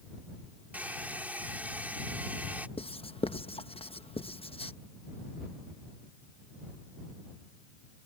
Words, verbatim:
(no speech)